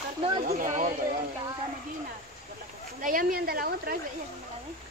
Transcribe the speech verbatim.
No, la llaman de la otra, ella.